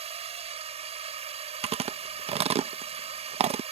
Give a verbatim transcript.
(no speech)